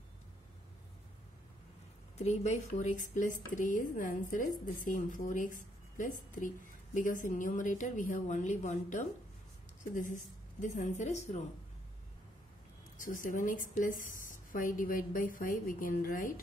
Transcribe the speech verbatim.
three by four x plus three is, the answer is the same, four x plus three, because in numerator we have only one term, so this is this answer is wrong. So seven x plus five divided by five we can write